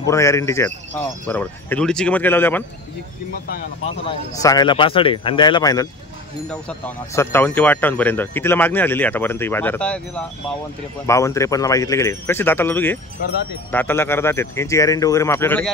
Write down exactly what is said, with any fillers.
पूर्ण गॅरंटीचे आहेत बरोबर. हे जोडीची किंमत काय लावली आपण सांगायला पाच साडे आणि द्यायला फायनल सत्तावन्न किंवा अठ्ठावन्न पर्यंत. कितीला मागणी आलेली आतापर्यंत ही बाजारात बावन्न त्रेपन्न मागितले गेले. कशी दाताला तू घे दाताला करदात आहेत यांची गॅरंटी वगैरे मग आपल्याकडे